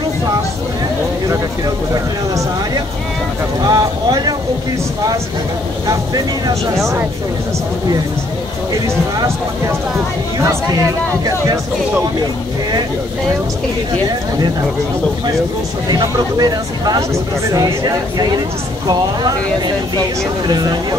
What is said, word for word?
Eu faço, né? Eu não estou aqui nessa área. Ah, olha o que eles fazem na feminização, feminização das mulheres. Eles rasgam a testa do fio, porque a testa do homem é masculina, né? É um pouco mais grosso. Tem uma protuberância embaixo da sobrancelha, e aí ele descola, ele lixa o crânio.